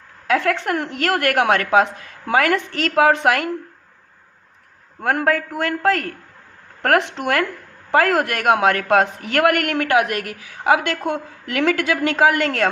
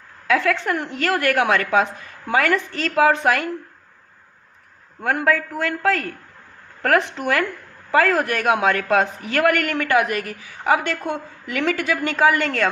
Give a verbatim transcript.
F x ये हो जाएगा हमारे पास minus E power sine one by two N pi plus two N पाई हो जाएगा हमारे पास, ये वाली लिमिट आ जाएगी। अब देखो लिमिट जब निकाल लेंगे हम